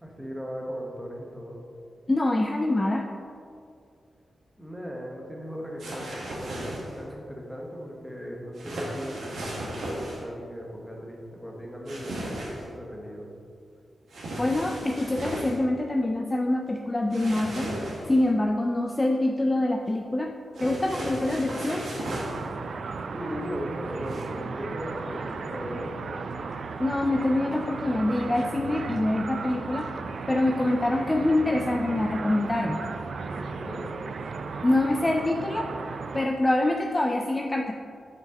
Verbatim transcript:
Así grabada con actores y todo. No, es animada. Nah, no tienes otra que sea tan interesante porque no sé qué tan en época triste, más bien algo entretenido. Bueno, escuché que recientemente también lanzaron una película de Marvel. Sin embargo, no sé el título de la película. ¿Te gustan las películas de acción? Sí, me gusta, pero no sé No, no he tenido la oportunidad de ir al cine y ver esta película, pero me comentaron que es muy interesante, me la recomendaron. No me sé el título, pero probablemente todavía sigue en cartel.